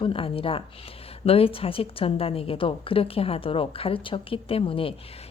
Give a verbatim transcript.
뿐 아니라 너의 자식 전단에게도 그렇게 하도록 가르쳤기 때문에